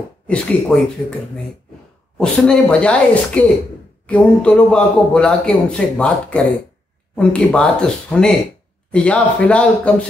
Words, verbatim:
इसकी कोई फिक्र नहीं। उसने बजाय इसके कि उन तलबा को बुला के उनसे बात करे, उनकी बात सुने, या फिलहाल कम से